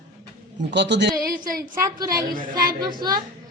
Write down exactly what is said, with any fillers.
কতদিন? চাঁদপুরে চার বছর।